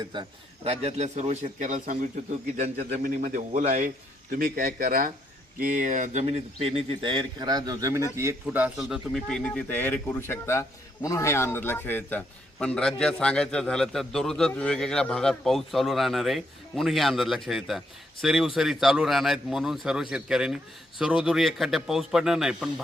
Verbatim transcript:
राज्यातल्या सर्व शेतकऱ्याला सांगू इच्छितो की ज्यांच्या जमिनीमध्ये ओल आहे तुम्ही काय करा की जमिनीत पेरणीची तयारी करा. जमिनीत एक फूट असेल तर तुम्ही पेरणीची तयारी करू शकता म्हणून हे अंदाज लक्षात येतात. पण राज्यात सांगायचं झालं तर दररोजच वेगवेगळ्या भागात पाऊस चालू राहणार आहे म्हणून हे अंदाज लक्षात येतात. सरी उसरी चालू राहणार आहेत म्हणून सर्व शेतकऱ्यांनी सर्वदूर एखाद्या पाऊस पडणार नाही पण